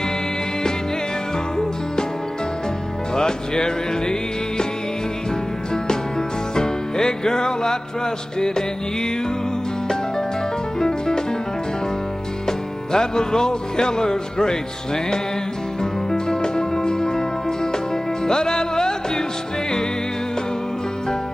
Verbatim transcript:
knew but Jerry Lee. Hey girl, I trusted in you. That was old Keller's great sin, but I love you still.